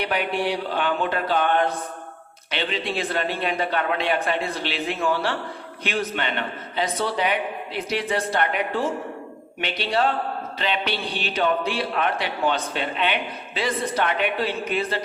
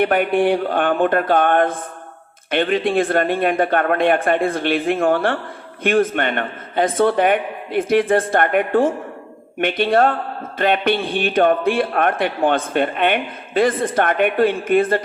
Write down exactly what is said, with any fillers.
day by day uh, motor cars, everything is running and the carbon dioxide is releasing on a huge manner, and so that it is just started to making a trapping heat of the earth atmosphere, and this started to increase the